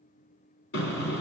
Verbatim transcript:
(no speech)